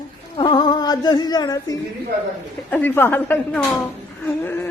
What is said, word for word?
ਹਾਂ ਅੱਜ ਅਸੀਂ ਜਾਣਾ ਸੀ ਅਸੀਂ ਪਾ ਸਕਦੇ ਹਾਂ।